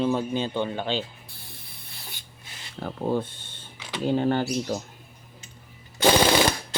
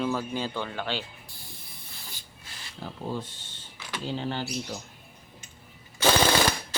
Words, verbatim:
Yung magneto ang laki. Tapos, lagyan na natin to.